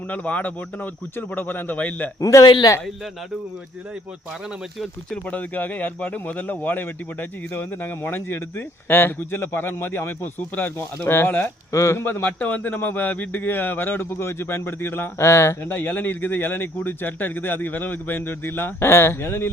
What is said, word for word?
முன்னால வாடை போட்டு நான் ஒரு குச்சில் போட போறேன் அந்த வயல்ல இந்த வயல்ல வயல்ல நடுவு வச்சுல இப்போ பரணை வச்சு ஒரு குச்சில் போடுறதுக்காக ஏற்பாடு முதல்ல ஓலை வெட்டி போட்டாச்சு. இதை வந்து நாங்க முனைஞ்சு எடுத்து அந்த குச்சில பரண் மாதிரி அமைப்போம். சூப்பரா இருக்கும் அது ஓலை. திரும்ப அந்த மட்டை வந்து நம்ம வீட்டுக்கு விறகடுப்புக்கு வச்சு பயன்படுத்திக்கிடலாம். ரெண்டா இளநீ இருக்குது, இளநீ கூடு சட்டை இருக்குது, அதுக்கு விறகுக்கு பயன்படுத்திக்கலாம். இளநீ